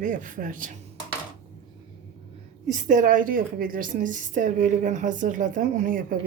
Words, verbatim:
yapıvereceğim. İster ayrı yapabilirsiniz, ister böyle ben hazırladım onu yapabilirsiniz.